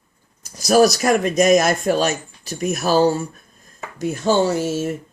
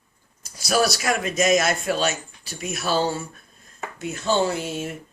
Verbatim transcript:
So it's kind of a day I feel like to be home, be homey,